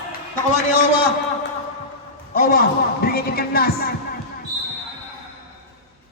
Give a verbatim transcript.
Nakawa ni Owa. Owa, bigyan yung kanlas.